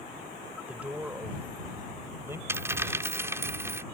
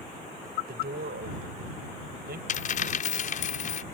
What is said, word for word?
The door opened.